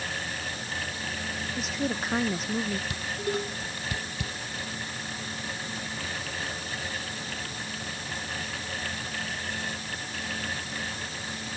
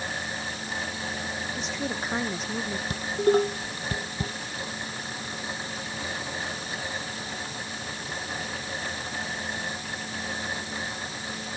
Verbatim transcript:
This trait of kindness moved me.